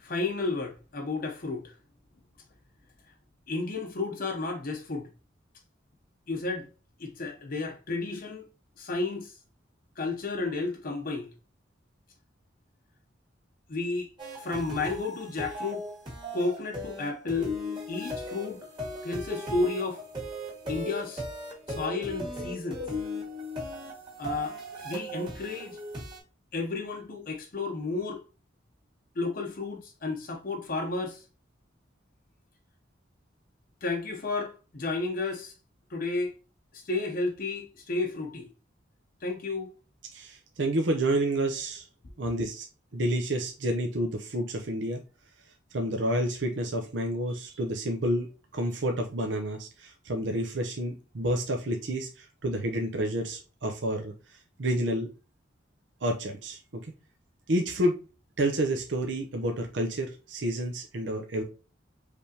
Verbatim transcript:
Final word about a fruit. Indian fruits are not just food. You said it's a they are tradition, science, culture, and health combined. We from mango to jackfruit, coconut to apple, each fruit tells a story of India's soil and seasons. Uh, we encourage everyone to explore more local fruits and support farmers. Thank you for joining us today. Stay healthy, stay fruity. Thank you. Thank you for joining us on this delicious journey through the fruits of India. From the royal sweetness of mangoes to the simple comfort of bananas, from the refreshing burst of lychees to the hidden treasures of our regional orchards. Okay, each fruit tells us a story about our culture, seasons, and our